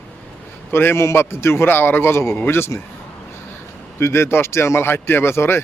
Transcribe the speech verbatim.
তোর এই মোমবাতি তুই উপরে আবার গজব হবে বুঝিস নি তুই দশ টিয়ার মাল হাইট টিয়া বেছ রে